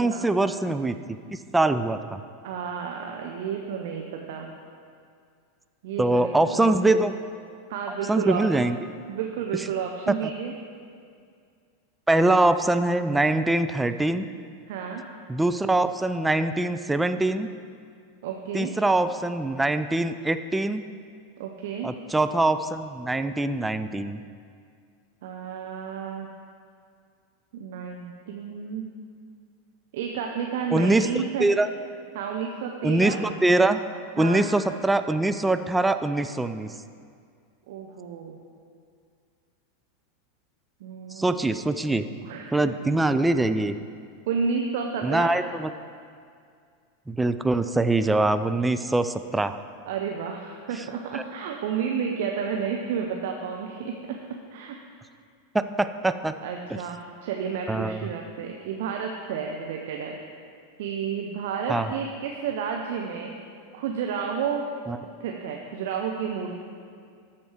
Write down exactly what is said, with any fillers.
कौन से वर्ष में हुई थी, किस साल हुआ था? आ, ये तो नहीं पता। ये तो ऑप्शंस दे दो। हाँ, ऑप्शंस भी मिल जाएंगे। बिल्कुल बिल्कुल ऑप्शन दीजिए। पहला ऑप्शन है नाइनटीन थर्टीन, हाँ। दूसरा ऑप्शन नाइनटीन सेवनटीन, ओके। तीसरा ऑप्शन नाइनटीन एटीन, ओके। और चौथा ऑप्शन नाइनटीन नाइनटीन। एक आपने कहा उन्नीस सौ तेरह, उन्नीस सौ तेरह, उन्नीस सौ सत्रह, उन्नीस सौ अठारह, उन्नीस सौ उन्नीस। सोचिए सोचिए, थोड़ा दिमाग ले जाइए। उन्नीस सौ सत्रह ना आए तो मत। बिल्कुल सही जवाब, उन्नीस सौ सत्रह। अरे वाह, उम्मीद नहीं किया था मैं नहीं में बता पाऊंगी। अच्छा चलिए मैं पूछती हूँ आपसे कि भारत से रिलेटेड है कि भारत हाँ। के किस राज्य में खजुराहो स्थित है? खजुराहो की मूल